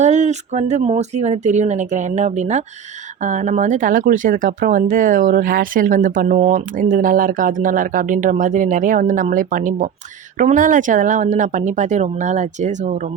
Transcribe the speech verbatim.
கேர்ள்ஸ்க்கு வந்து மோஸ்ட்லி வந்து தெரியும்னு நினைக்கிறேன். என்ன அப்படின்னா, நம்ம வந்து தலை குளித்ததுக்கப்புறம் வந்து ஒரு ஒரு ஹேர் ஸ்டைல் வந்து பண்ணுவோம். இந்த இது நல்லா இருக்கா, அது நல்லா இருக்கா அப்படின்ற மாதிரி நிறையா வந்து நம்மளே பண்ணிப்போம். ரொம்ப நாள் ஆச்சு அதெல்லாம் வந்து நான் பண்ணி பார்த்தே ரொம்ப நாள் ஆச்சு. ஸோ ரொம்ப